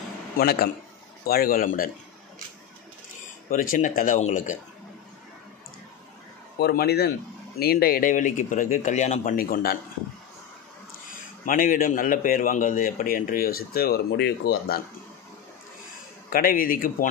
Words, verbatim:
வணக்கம், வாழ்க வளமுடன். ஒரு சின்ன கதை உங்களுக்கு. ஒரு மனிதன் நீண்ட இடைவெளிக்கு பிறகு கல்யாணம் பண்ணி கொண்டான். மனைவியிடம் நல்ல பெயர் வாங்குவது எப்படி என்று யோசித்து ஒரு முடிவுக்கு வந்தான். கடை வீதிக்கு போனான்.